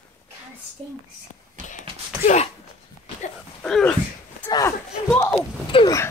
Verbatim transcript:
Kind of stinks. Whoa!